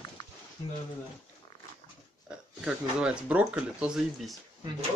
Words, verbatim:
Да, да, да. Как называется, брокколи, то заебись.